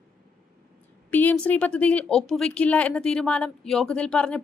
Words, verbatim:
P M Shri പദ്ധതിയിൽ ഒപ്പുവെക്കില്ല എന്ന തീരുമാനം യോഗത്തിൽ പറഞ്ഞ